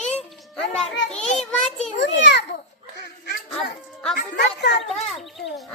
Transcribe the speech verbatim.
అందరికీ